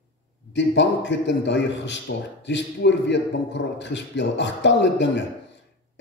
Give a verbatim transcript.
Die bank het in duie gestort, die spoorweë het bankrot gespeel, ag talle dinge.